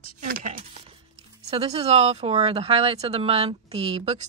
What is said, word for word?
Okay, so this is all for the highlights of the month, the books